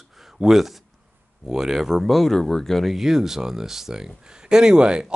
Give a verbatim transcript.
with whatever motor we're going to use on this thing. Anyway,